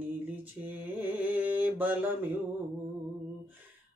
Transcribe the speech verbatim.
నిలిచే బలమివ్వు